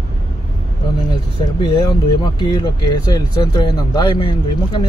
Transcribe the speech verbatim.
donde en el tercer video anduvimos aquí lo que es el centro de Nandaime, anduvimos caminando